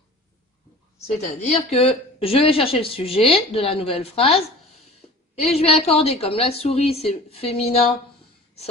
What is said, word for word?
C'est-à-dire que je vais chercher le sujet de la nouvelle phrase et je vais accorder, comme la souris c'est féminin,